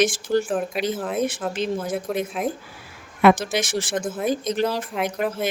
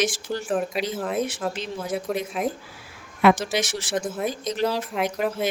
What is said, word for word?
Tasteful তরকারি হয়, সবই মজা করে খাই, এতটাই সুস্বাদু হয়। এগুলো আমার ফ্রাই করা হয়ে